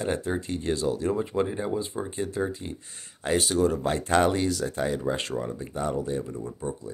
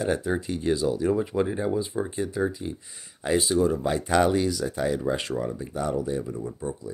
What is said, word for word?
at thirteen years old. You know how much money that was for a kid, thirteen? I used to go to Vitali's Italian restaurant, a McDonald's Avenue in Brooklyn.